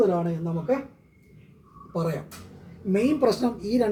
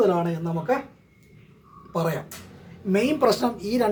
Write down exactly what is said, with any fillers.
കൂടുതലാണ് എന്ന് നമുക്ക് പറയാം. മെയിൻ പ്രശ്നം ഈ